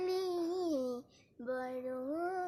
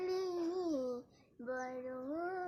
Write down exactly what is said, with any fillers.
বড়